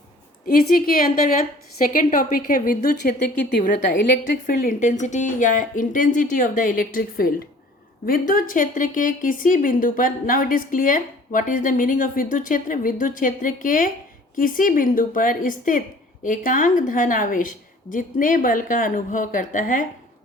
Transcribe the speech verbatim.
इसी के अंतर्गत सेकेंड टॉपिक है विद्युत क्षेत्र की तीव्रता, इलेक्ट्रिक फील्ड इंटेंसिटी या intensity of the electric field. विद्युत क्षेत्र के किसी बिंदु पर, now it is clear what is the meaning of विद्युत क्षेत्र। विद्युत क्षेत्र के किसी बिंदु पर स्थित एकांक धन आवेश जितने बल का अनुभव करता है